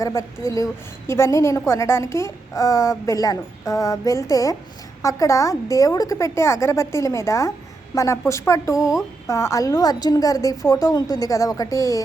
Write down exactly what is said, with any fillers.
అగరబత్తీలు ఇవన్నీ నేను కొనడానికి వెళ్ళాను. వెళ్తే అక్కడ దేవుడికి పెట్టే అగరబత్తీల మీద మన పుష్ప టూ అల్లు అర్జున్ గారిది ఫోటో ఉంటుంది కదా ఒకటి